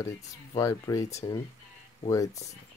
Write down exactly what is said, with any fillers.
It's vibrating with